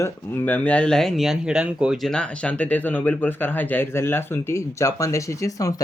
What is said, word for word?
मिळालेला आहे. नियान हिडान कोइजना शांततेचा नोबेल पुरस्कार हा जाहीर झालेला असून ती जापान देशाची संस्था